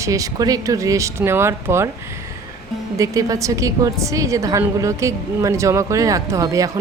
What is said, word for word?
শেষ করে একটু রেস্ট নেওয়ার পর দেখতেই পাচ্ছ কি করছি, এই যে ধানগুলোকে মানে জমা করে রাখতে হবে। এখন